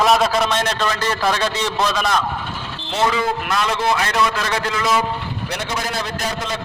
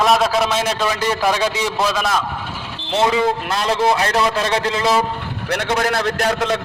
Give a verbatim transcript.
ఆహ్లాదకరమైనటువంటి తరగతి బోధన మూడు నాలుగు ఐదవ తరగతులలో వెనుకబడిన విద్యార్థులకు